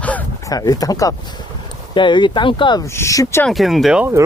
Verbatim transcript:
야, 이 땅값, 야, 여기 땅값 쉽지 않겠는데요?